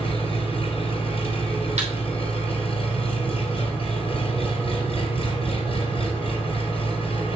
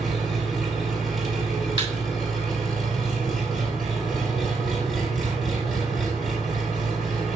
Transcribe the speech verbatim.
(no speech)